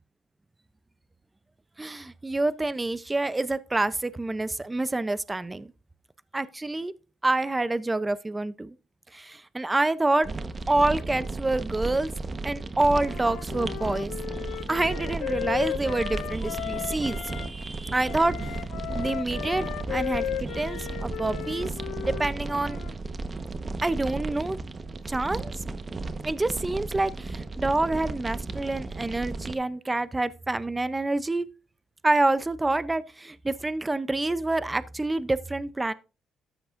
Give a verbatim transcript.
Euthanasia is a classic mis- misunderstanding. Actually, I had a geography one too. And I thought all cats were girls and all dogs were boys. I didn't realize they were different species. I thought they mated and had kittens or puppies depending on, I don't know, chance. It just seems like dog had masculine energy and cat had feminine energy. I also thought that different countries were actually different planets.